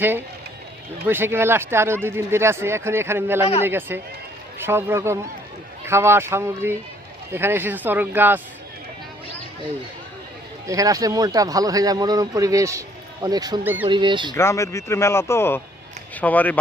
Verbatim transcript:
বৈশাখী মেলা আসতে আরও দুই দিন দেরি আছে। এখন এখানে মেলা মিলে গেছে, সব রকম খাবার সামগ্রী এখানে এসেছে, চরক গাছ। এই এখানে আসলে মনটা ভালো হয়ে যায়, মনোরম পরিবেশ, অনেক সুন্দর পরিবেশ, গ্রামের ভিতরে মেলা তো সবারই